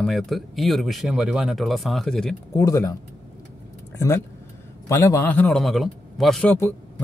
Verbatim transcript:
സമയത്ത് ഈ ഒരു വിഷയം വരുവാനായിട്ടുള്ള സാഹചര്യം കൂടുതലാണ്. എന്നാൽ പല വാഹന ഉടമകളും വർക്ക്ഷോപ്പ്